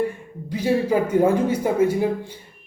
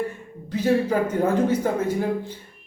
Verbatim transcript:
BJP প্রার্থী রাজু বিস্তার পেয়েছিলেন